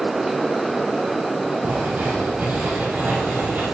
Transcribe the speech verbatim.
(no speech)